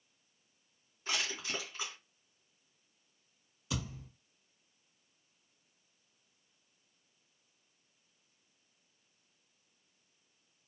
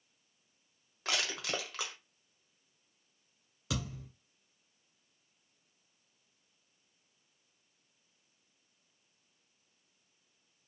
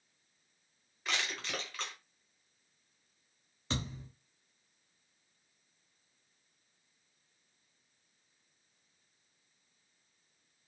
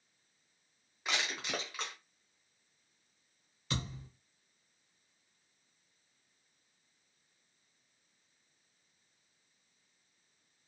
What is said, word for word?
(no speech)